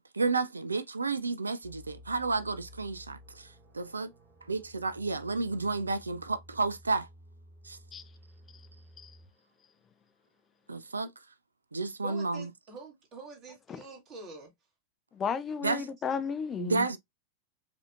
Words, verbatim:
You're nothing, bitch. Where's these messages at? How do I go to screenshot? The fuck, bitch? Cause I yeah. Let me join back and po post that. The fuck? Just one who moment. This, who who is this Ken Ken? Why are you worried that's, about me? That's